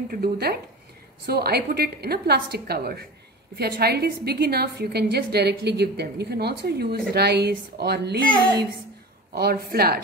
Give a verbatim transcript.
to do that. So I put it in a plastic cover. If your child is big enough, you can just directly give them. You can also use rice or leaves or flour.